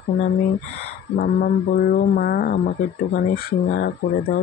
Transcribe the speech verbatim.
এখন আমি মাম্মাম বললো মা আমাকে একটুখানি সিঙ্গারা করে দাও।